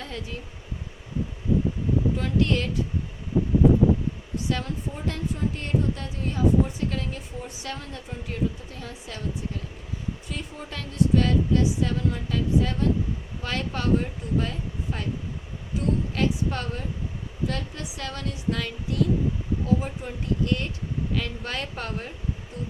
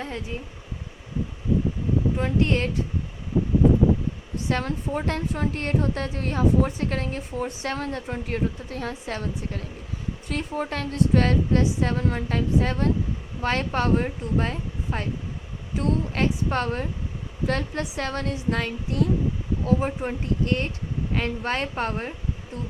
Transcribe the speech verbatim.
है G twenty eight, seven four times twenty eight होता है तो यहाँ फोर से करेंगे, फोर सेवन या ट्वेंटी एट होता है तो यहाँ सेवन से करेंगे। Three four times is twelve plus seven one times seven, Y power two by five, to x power twelve plus seven is nineteen over twenty eight and Y power to